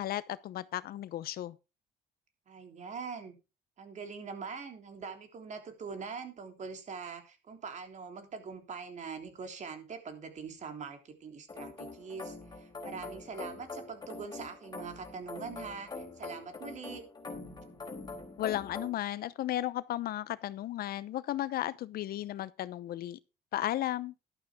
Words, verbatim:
kalat at tumatak ang negosyo. Ayan, ang galing naman. Ang dami kong natutunan tungkol sa kung paano magtagumpay na negosyante pagdating sa marketing strategies. Maraming salamat sa pagtugon sa aking mga katanungan ha. Salamat muli. Walang anuman at kung meron ka pang mga katanungan, huwag ka mag-aatubili na magtanong muli. Paalam!